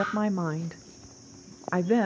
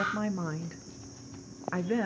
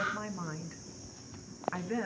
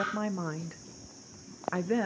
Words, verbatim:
my mind. I then